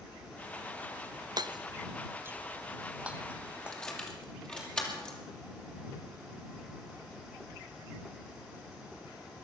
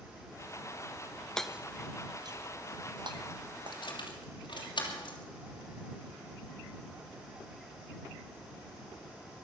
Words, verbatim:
(no speech)